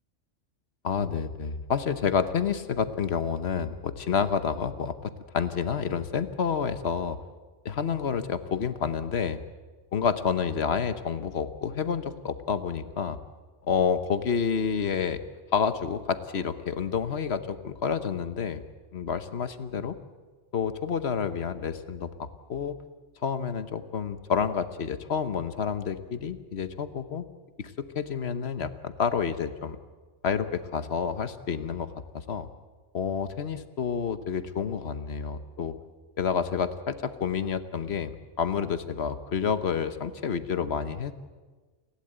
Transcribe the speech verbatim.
아 네네. 사실 제가 테니스 같은 경우는 뭐 지나가다가 뭐 아파트 단지나 이런 센터에서 이제 하는 거를 제가 보긴 봤는데 뭔가 저는 이제 아예 정보가 없고 해본 적도 없다 보니까 어 거기에 가 가지고 같이 이렇게 운동하기가 쪼끔 꺼려졌는데 음 말씀하신 대로 또 초보자를 위한 레슨도 받고 처음에는 쪼끔 저랑 같이 이제 처음 온 사람들끼리 이제 쳐 보고 익숙해지면은 약간 따로 이제 좀 자유롭게 가서 할 수도 있는 것 같아서 어 테니스도 되게 좋은 것 같네요. 또 게다가 제가 살짝 고민이었던 게 아무래도 제가 근력을 상체 위주로 많이 했